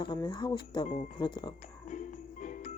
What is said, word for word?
나가면 하고 싶다고 그러더라고요.